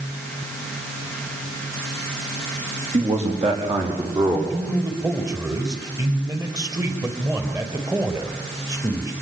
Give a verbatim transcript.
He wasn't that kind of a girl. The poulterers in the next street but one at the corner. Scrooge